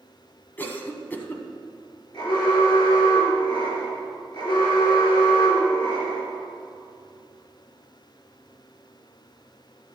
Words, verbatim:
(no speech)